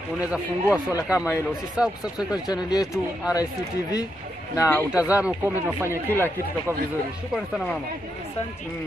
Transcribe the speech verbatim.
unaweza fungua swala kama hilo. Usisahau kusubscribe kwa channel yetu R I C T V na utazame comment, unafanya kila kitu kwa vizuri. Shukrani sana mama. Asante. Mm.